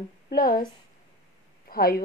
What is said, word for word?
plus five